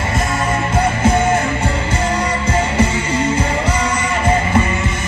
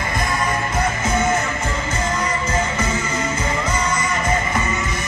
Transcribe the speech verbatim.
(no speech)